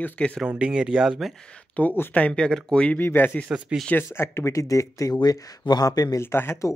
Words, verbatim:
उसके surrounding areas में, तो उस टाइम पे अगर कोई भी वैसी सस्पिशियस एक्टिविटी देखते हुए वहाँ पे मिलता है तो